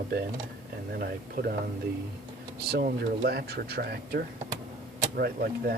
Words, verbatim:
in, and then I put on the cylinder latch retractor right like that.